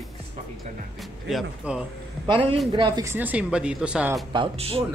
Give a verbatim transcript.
Pakita natin. Yep. Oh. Parang yung graphics niya same ba dito sa pouch? Oh,